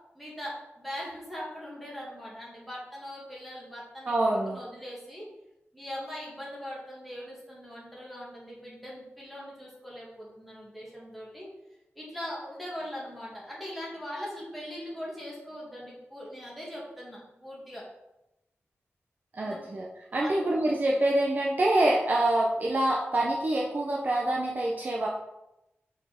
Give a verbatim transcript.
మిగతా బ్యాలెన్స్ అక్కడ ఉండేది అనమాట. అంటే భర్తను పిల్లలు భర్తను వదిలేసి ఈ అమ్మాయి ఇబ్బంది పడుతుంది, ఏడుస్తుంది, ఒంటరిగా ఉంటుంది, బిడ్డ పిల్లని చూసుకోలేకపోతుంది అనే ఉద్దేశంతో ఇట్లా ఉండేవాళ్ళు అనమాట. అంటే ఇలాంటి వాళ్ళు అసలు పెళ్లిళ్ళు కూడా చేసుకోవద్దండి. నేను అదే చెప్తున్నా పూర్తిగా. అంటే ఇప్పుడు మీరు చెప్పేది ఏంటంటే ఇలా పనికి ఎక్కువగా ప్రాధాన్యత ఇచ్చేవా